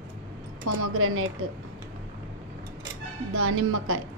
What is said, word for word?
Pomegranate, దానిమ్మకాయ.